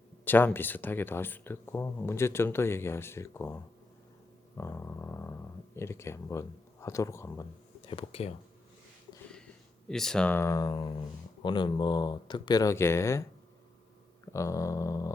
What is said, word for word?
제안 비슷하게도 할 수도 있고 문제점도 얘기할 수 있고 어, 이렇게 한번 하도록 한번 해볼게요. 이상 오늘 뭐 특별하게 어